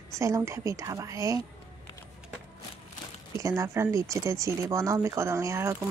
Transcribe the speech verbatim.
စိတ်လုံးထည့်ပေးထားပါတယ် beginner friendly ဖြစ်တဲ့ခြေလေးပေါ့နော်မိကော်တုံးလေးကတော့